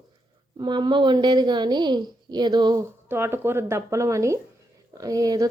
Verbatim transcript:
మా అమ్మ వండేది కానీ ఏదో తోటకూర దప్పలం అని ఏదో